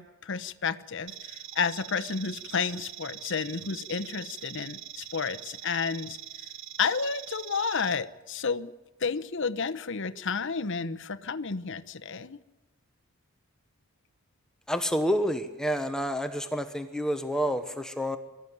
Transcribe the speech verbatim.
perspective as a person who's playing sports and who's interested in sports. And I learned a lot. So thank you again for your time and for coming here today. Absolutely. Yeah. And I, I just want to thank you as well for showing